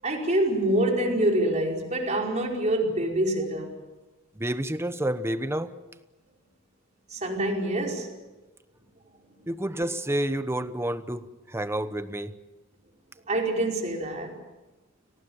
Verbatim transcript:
I care more than you realize, but I'm not your babysitter. Babysitter, so I'm baby now? Sometimes, yes. You could just say you don't want to hang out with me. I didn't say that.